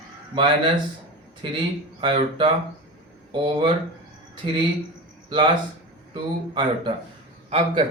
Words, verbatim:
Minus three iota over three plus two iota. अब कर